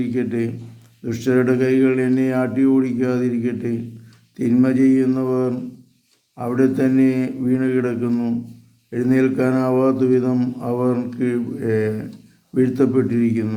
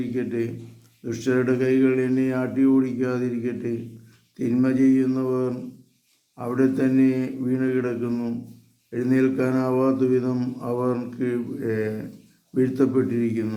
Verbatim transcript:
ഇരിക്കട്ടെ. ദുഷ്ടരുടെ കൈകൾ എന്നെ ആട്ടി ഓടിക്കാതിരിക്കട്ടെ. തിന്മ ചെയ്യുന്നവർ അവിടെ തന്നെ വീണ് കിടക്കുന്നു. എഴുന്നേൽക്കാനാവാത്ത വിധം അവർ വീഴ്ത്തപ്പെട്ടിരിക്കുന്നു.